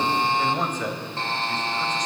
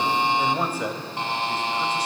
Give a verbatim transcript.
in one set.